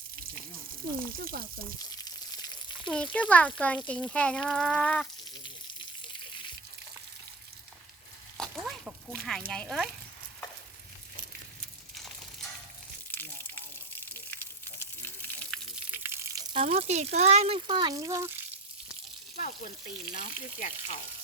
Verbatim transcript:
นี่ก็บอกก่อนนี่ก็บอกก่อนจริงแท้เนาะโอ้ยบอกกูหายไงเอ้ยเอามาปีกก่อนมันห่อนอยู่เปล่ากวนตีนเนาะพี่เสียเขา